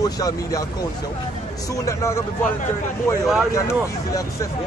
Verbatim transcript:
social media accounts, yo. Soon that now gonna be volunteering more, yo. They can easily access